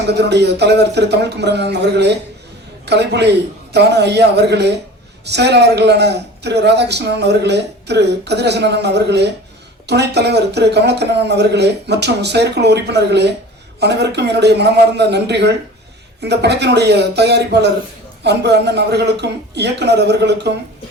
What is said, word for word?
சங்கத்தினுடைய தலைவர் திரு தமிழ்குமரன் அவர்களே, கலைப்புலி தானு ஐயா அவர்களே, செயலாளர்களான திரு ராதாகிருஷ்ணன் அவர்களே, திரு கதிரசனன் அவர்களே, துணைத் தலைவர் திரு கமலக்கண்ணன் அவர்களே மற்றும் செயற்குழு உறுப்பினர்களே, அனைவருக்கும் என்னுடைய மனமார்ந்த நன்றிகள். இந்த படத்தினுடைய தயாரிப்பாளர் அன்பு அண்ணன் அவர்களுக்கும் இயக்குனர் அவர்களுக்கும்